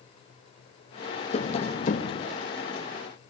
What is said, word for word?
(no speech)